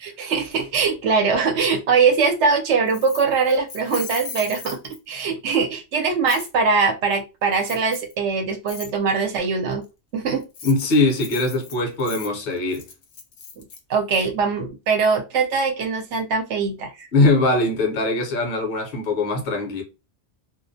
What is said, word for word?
Claro, oye, sí ha estado chévere, un poco rara las preguntas, pero tienes más para, para, para hacerlas eh, después de tomar desayuno. Sí, si quieres después podemos seguir. Ok, vamos, pero trata de que no sean tan feitas. Vale, intentaré que sean algunas un poco más tranquilas.